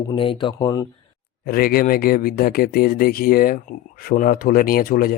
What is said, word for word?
নেই তখন রেগে মেগে বৃদ্ধাকে তেজ দেখিয়ে সোনার থলে নিয়ে চলে যায়।